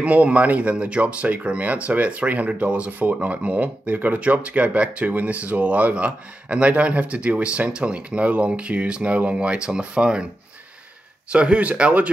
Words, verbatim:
more money than the job seeker amount, so about three hundred dollars a fortnight more. They've got a job to go back to when this is all over, and they don't have to deal with Centrelink. No long queues, no long waits on the phone. So who's eligible?